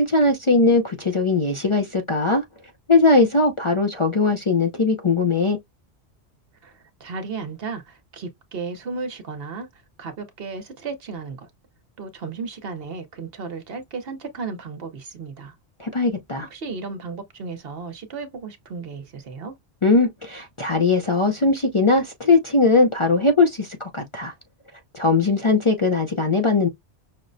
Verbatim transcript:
실천할 수 있는 구체적인 예시가 있을까? 회사에서 바로 적용할 수 있는 팁이 궁금해. 자리에 앉아 깊게 숨을 쉬거나 가볍게 스트레칭하는 것, 또 점심시간에 근처를 짧게 산책하는 방법이 있습니다. 해봐야겠다. 혹시 이런 방법 중에서 시도해보고 싶은 게 있으세요? 음, 자리에서 숨쉬기나 스트레칭은 바로 해볼 수 있을 것 같아. 점심 산책은 아직 안 해봤는데